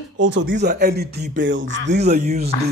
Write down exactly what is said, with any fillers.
Also, these are L E D bulbs. These are used